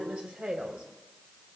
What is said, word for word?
Missus Hales.